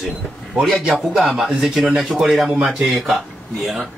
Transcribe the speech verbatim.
Oli ajja kugamba nze kino nakikolera mu mateeka. Yeah.